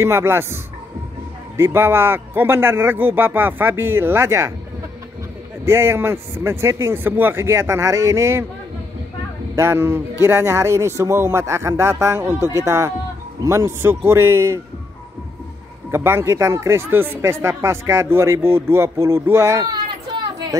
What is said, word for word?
lima belas di bawah Komandan Regu Bapak Fabi Laja. Dia yang men-setting semua kegiatan hari ini, dan kiranya hari ini semua umat akan datang untuk kita mensyukuri kebangkitan Kristus Pesta Paskah dua ribu dua puluh dua.